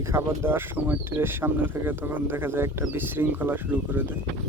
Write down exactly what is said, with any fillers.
খাবার দেওয়ার সময় ট্রের সামনে থেকে তখন দেখা যায় একটা বিশৃঙ্খলা শুরু করে দেয়।